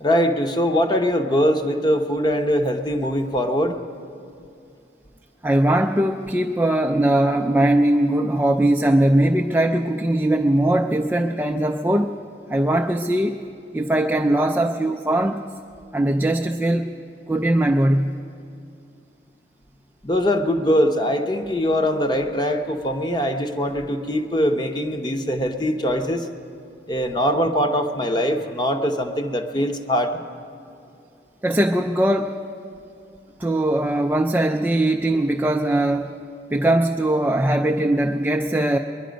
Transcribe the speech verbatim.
Right. So, what are your goals with uh, food and uh, healthy moving forward? I want to keep uh, the buying good hobbies and uh, maybe try to cooking even more different kinds of food. I want to see if I can lose a few pounds and just feel good in my body. Those are good goals. I think you are on the right track. For me, I just wanted to keep uh, making these uh, healthy choices a normal part of my life, not uh, something that feels hard. That's a good goal to uh, once healthy eating because uh, becomes to a habit in that gets uh,